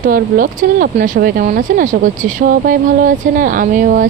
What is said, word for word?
টর blog channel. আপনারা সবাই কেমন আছেন? আশা করছি সবাই ভালো আছেন আর আমিও